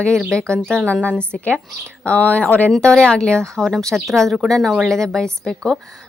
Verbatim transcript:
ಹಾಗೆ ಇರಬೇಕಂತ ನನ್ನ ಅನಿಸಿಕೆ. ಅವ್ರು ಎಂಥವರೇ ಆಗಲಿ, ಅವ್ರು ನಮ್ಮ ಶತ್ರು ಆದರೂ ಕೂಡ ನಾವು ಒಳ್ಳೆಯದೇ ಬಯಸಬೇಕು.